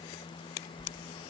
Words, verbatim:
(no speech)